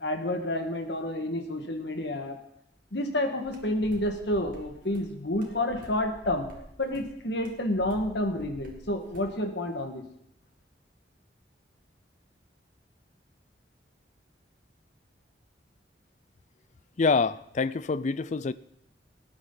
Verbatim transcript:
advertisement or any social media. This type of a spending just uh, feels good for a short term, but it creates a long term regret. So what's your point on this? Yeah, thank you for beautiful